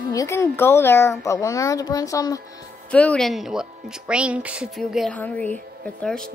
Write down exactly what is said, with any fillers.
You can go there, but remember to bring some food and what, drinks if you get hungry or thirsty.